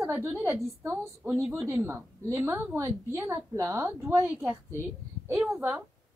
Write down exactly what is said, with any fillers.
ça va donner la distance au niveau des mains. Les mains vont être bien à plat, doigts écartés, et on va